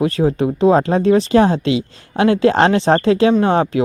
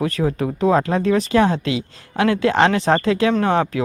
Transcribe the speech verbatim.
પૂછ્યું હતું, તું આટલા દિવસ ક્યાં હતી અને તે આને સાથે કેમ ન આપ્યો?